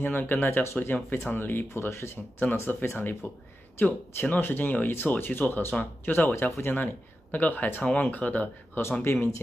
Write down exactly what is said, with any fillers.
今天呢，跟大家说一件非常离谱的事情，真的是非常离谱。就前段时间有一次我去做核酸，就在我家附近那里，那个海昌万科的核酸便民检